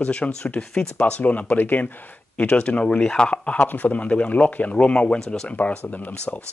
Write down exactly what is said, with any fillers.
position to defeat Barcelona, but again, it just did not really ha happen for them, and they were unlucky, and Roma went and just embarrassed them themselves.